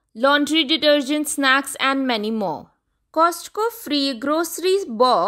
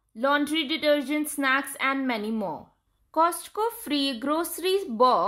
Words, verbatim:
laundry detergent, snacks and many more. Costco free grocery box